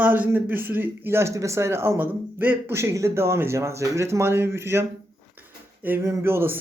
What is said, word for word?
Haricinde bir sürü ilaçlı vesaire almadım ve bu şekilde devam edeceğim arkadaşlar. Üretimhanemi büyüteceğim. Evimin bir odası